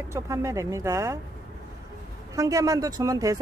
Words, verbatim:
쪽 판매됩니다. 한 개만도 주문 되세요.